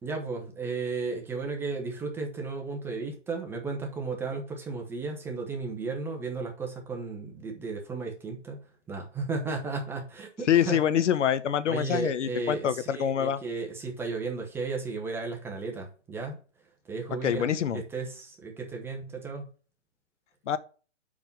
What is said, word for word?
Ya, pues, eh, qué bueno que disfrutes este nuevo punto de vista. Me cuentas cómo te van los próximos días, siendo team invierno, viendo las cosas con, de, de- de forma distinta. Nada. Sí, sí, buenísimo. Ahí te mando un mensaje y te Oye, eh, cuento qué tal, cómo me sí, es va. que sí está lloviendo heavy, así que voy a ir a ver las canaletas, ¿ya? Te dejo, Ok, William. Que buenísimo. estés, que estés bien. Chao, chao. Bye.